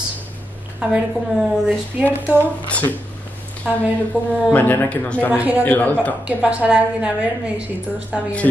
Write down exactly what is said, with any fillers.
A ver cómo despierto. Sí. A ver cómo... Mañana que nos dan el, el alta. Que pasará alguien a verme y si todo está bien. Sí.